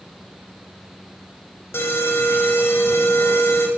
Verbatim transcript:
(no speech)